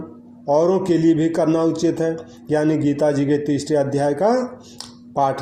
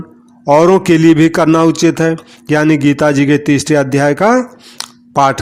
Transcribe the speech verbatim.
औरों के लिए भी करना उचित है, यानी गीता जी के तीसरे अध्याय का पाठ